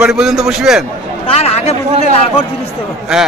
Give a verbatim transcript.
বাড়ি পর্যন্ত বসবেন, তার আগে পর্যন্ত আগর জিনিস তো হ্যাঁ